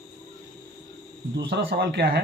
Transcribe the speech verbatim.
दूसरा सवाल क्या है,